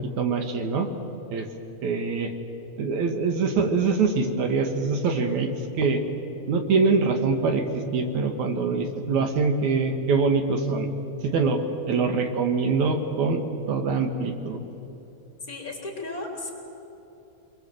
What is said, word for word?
poquito más lleno. Este, es es de esa es de esas historias, es de esos remakes que no tienen razón para existir, pero cuando lo hice lo hacen, qué qué bonitos son. Sí te lo te lo recomiendo con toda amplitud. Sí, es que creo,